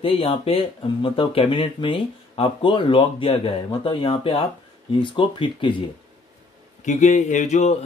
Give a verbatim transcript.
यहाँ पे मतलब कैबिनेट में ही आपको लॉक दिया गया है, मतलब यहाँ पे आप इसको फिट कीजिए, क्योंकि ये जो